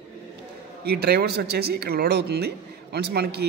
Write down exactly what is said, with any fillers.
ఈ డ్రైవర్స్ వచ్చేసి ఇక్కడ లోడ్ అవుతుంది. వన్స్ మనకి